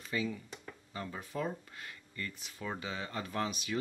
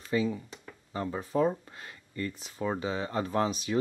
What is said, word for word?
Thing number four, it's for the advanced use.